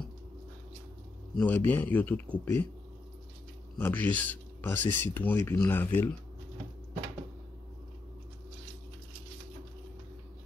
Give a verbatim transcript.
Nous voyez bien, il y a tout coupé. Je vais juste passer citron et puis me laver.